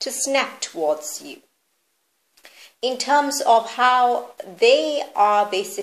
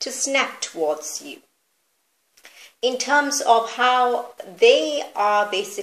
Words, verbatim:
to snap towards you. In terms of how they are basically